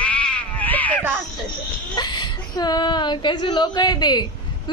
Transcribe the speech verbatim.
कशी लोक आहे ते